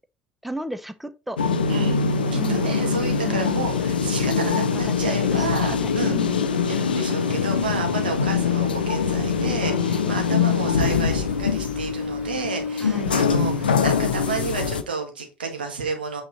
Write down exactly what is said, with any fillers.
頼んでサクッと。うん、きっとね、そういったからもう仕方なくなっちゃえば、うん、やるんでしょうけど、まあまだお母様もご健在で、まあ、頭も幸いしっかりしているので、はい、そのなんかたまにはちょっと実家に忘れ物